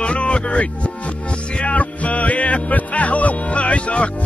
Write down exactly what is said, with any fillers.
See how far, yeah, but that little place,